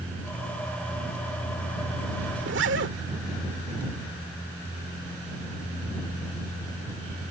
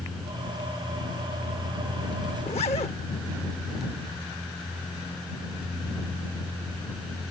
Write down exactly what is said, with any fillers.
(no speech)